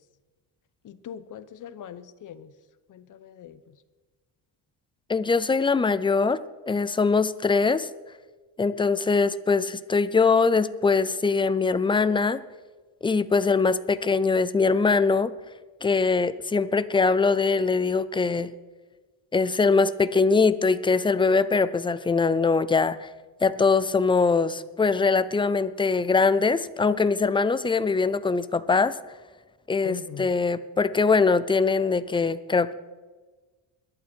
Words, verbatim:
¿Y tú cuántos hermanos tienes? Cuéntame de ellos. Eh, Yo soy la mayor, eh, somos tres, entonces pues estoy yo, después sigue mi hermana y pues el más pequeño es mi hermano, que siempre que hablo de él le digo que es el más pequeñito y que es el bebé, pero pues al final no, ya, ya todos somos pues relativamente grandes, aunque mis hermanos siguen viviendo con mis papás, Ujú. este, porque bueno, tienen de que creo